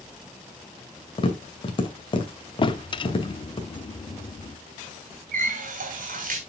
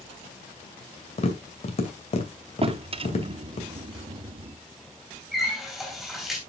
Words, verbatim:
(no speech)